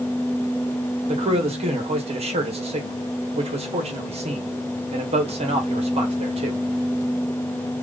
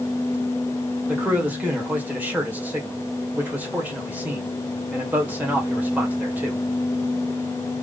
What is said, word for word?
The crew of the schooner hoisted a shirt as a signal, which was fortunately seen, and a boat sent off in response thereto.